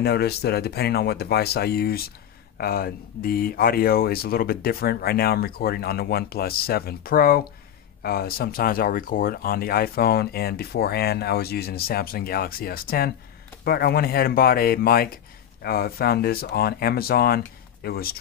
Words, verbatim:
Notice that uh, depending on what device I use, uh, the audio is a little bit different. Right now I'm recording on the OnePlus seven Pro. Uh, sometimes I'll record on the iPhone, and beforehand I was using the Samsung Galaxy S ten. But I went ahead and bought a mic. Uh, found this on Amazon. It was